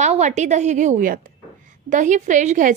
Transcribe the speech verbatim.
पाव वाटी दही घेऊयात. दही फ्रेश घ्यायचं